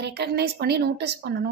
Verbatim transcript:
Recognise பண்ணி notice பண்ணணும்.